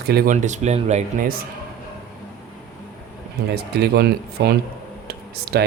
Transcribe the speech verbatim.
click on display and brightness. Guys, click on font style.